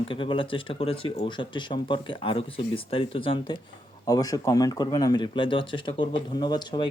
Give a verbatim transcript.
সংক্ষেপে বলার চেষ্টা করেছি। ঔষধটি সম্পর্কে আরও কিছু বিস্তারিত জানতে অবশ্যই কমেন্ট করবেন, আমি রিপ্লাই দেওয়ার চেষ্টা করব। ধন্যবাদ সবাই।